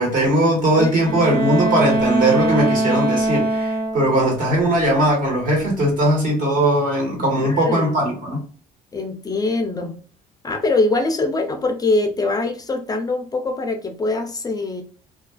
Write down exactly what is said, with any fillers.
tengo todo el tiempo del mundo para entender lo que me quisieron decir. Pero cuando estás en una llamada con los jefes, tú estás así todo en- como un poco en pánico, ¿no? Entiendo. Ah, pero igual eso es bueno porque te va a ir soltando un poco para que puedas eh,